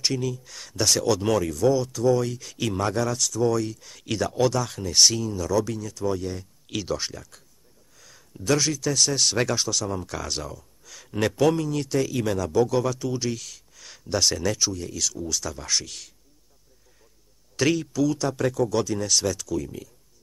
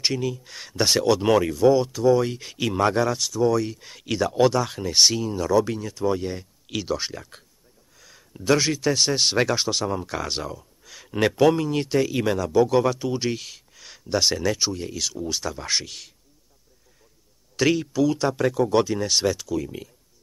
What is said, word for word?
čini, da se odmori vo tvoj i magarac tvoj i da odahne sin robinje tvoje i došljak. Držite se svega što sam vam kazao. Ne pominjite imena bogova tuđih, da se ne čuje iz usta vaših. Tri puta preko godine svetkuj mi.